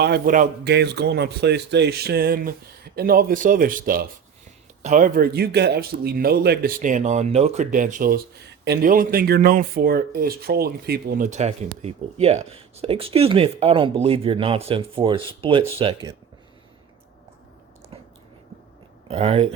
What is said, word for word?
without games going on PlayStation and all this other stuff. However, you've got absolutely no leg to stand on, no credentials, and the only thing you're known for is trolling people and attacking people. Yeah, so excuse me if I don't believe your nonsense for a split second. All right.